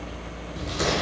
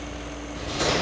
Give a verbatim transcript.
(no speech)